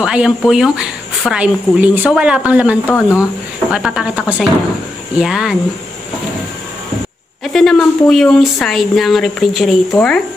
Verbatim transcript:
So, ayan po yung frame cooling. So, wala pang laman to, no? Papakita ko sa inyo. Yan. Ito naman po yung side ng refrigerator.